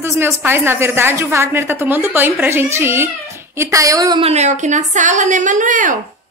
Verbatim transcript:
dos meus pais, na verdade, o Wagner tá tomando banho pra gente ir. E tá eu e o Emanuel aqui na sala, né, Emanuel?